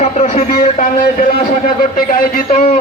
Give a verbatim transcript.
ছাত্র শিবির টাঙ্গাইল জেলা শাখা কর্তৃক আয়োজিত